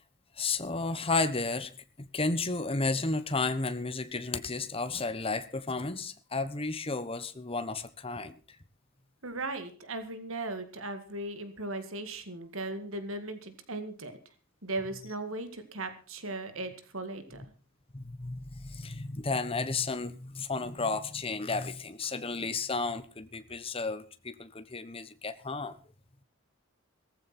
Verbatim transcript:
So, hi there. Can you imagine a time when music didn't exist outside live performance? Every show was one of a kind. Right, every note, every improvisation gone the moment it ended. There was no way to capture it for later. Then Edison phonograph changed everything. Suddenly, sound could be preserved, people could hear music at home.